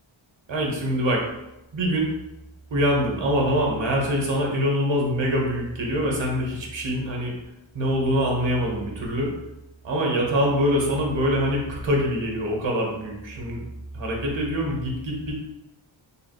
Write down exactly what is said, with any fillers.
Yani şimdi bak, bir gün uyandın ama tamam mı? Her şey sana inanılmaz mega büyük geliyor ve sen de hiçbir şeyin hani ne olduğunu anlayamadın bir türlü. Ama yatağın böyle sana böyle hani kıta gibi geliyor, o kadar büyük. Şimdi hareket ediyorum, git git bit.